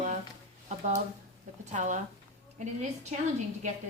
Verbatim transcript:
above the patella, and it is challenging to get this